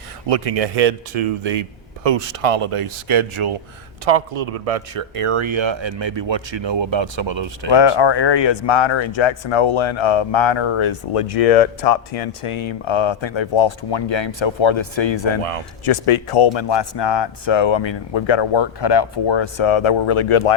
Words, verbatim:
Looking ahead to the post-holiday schedule, talk a little bit about your area and maybe what you know about some of those teams. Well, our area is Minor and Jackson-Olin. Uh, Minor is legit, top ten team. Uh, I think they've lost one game so far this season. Oh, wow. Just beat Coleman last night. So, I mean, we've got our work cut out for us. Uh, they were really good last